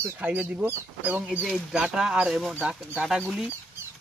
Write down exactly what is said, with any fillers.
খাইয়ে দিব এবং এই যে এই ডাটা আর এবং ডাটাগুলি